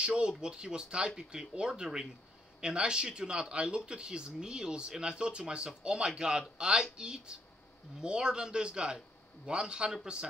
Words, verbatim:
showed what he was typically ordering, and I shit you not, I looked at his meals and I thought to myself, oh my god, I eat more than this guy, one hundred percent.